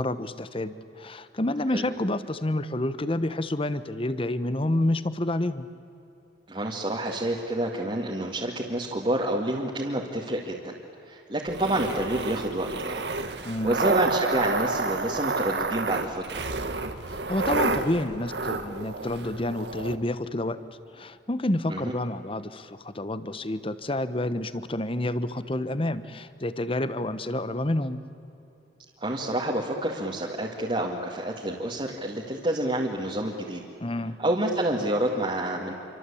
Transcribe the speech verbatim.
جرب واستفاد. كمان لما يشاركوا بقى في تصميم الحلول كده بيحسوا بقى إن التغيير جاي منهم مش مفروض عليهم. هو أنا الصراحة شايف كده كمان إن مشاركة ناس كبار أو ليهم كلمة بتفرق جدا، لكن طبعا التغيير بياخد وقت يعني. مم. وإزاي بقى نشجع الناس اللي لسه مترددين بعد فترة؟ هو طبعا طبيعي إن الناس ت- إنها تتردد يعني والتغيير بياخد كده وقت. ممكن نفكر مهم. بقى مع بعض في خطوات بسيطة تساعد بقى اللي مش مقتنعين ياخدوا خطوة للأمام، زي تجارب أو أمثلة قريبة منهم. هو أنا الصراحة بفكر في مسابقات كده أو مكافآت للأسر اللي تلتزم يعني بالنظام الجديد، مم. أو مثلا زيارات مع من